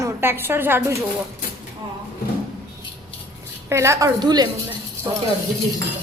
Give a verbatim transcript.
Texture જાડું જોવો. પહેલા અડધું લે મમ્મી. અડધું